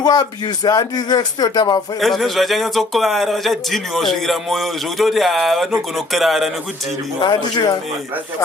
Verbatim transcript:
abuse and extort about as I just so clear, I just didn't know, so you are more, so you don't have no good, and a good deal.